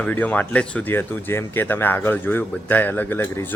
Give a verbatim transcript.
વિડીયોમાં આટલે જ સુધી હતું. જેમ કે તમે આગળ જોયું, બધાય અલગ અલગ રીઝન